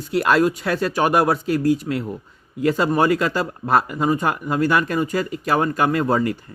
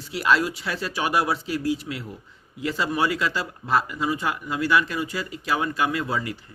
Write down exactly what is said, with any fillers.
जिसकी आयु छः से चौदह वर्ष के बीच में हो। ये सब मौलिक कर्तव्य संविधान के अनुच्छेद इक्यावन का में वर्णित हैं।